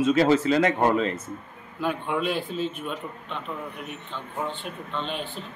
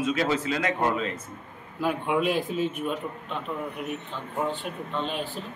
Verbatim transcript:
যোগে হৈছিলে নে ঘৰলৈ আহিছিল? নাই, ঘৰলৈ আহিছিল। যোৰহাটত তাঁতৰ হেৰি ঘৰ আছে, তো তালৈ আহিছিল।